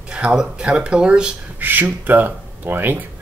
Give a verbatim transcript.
caterpillars shoot the blank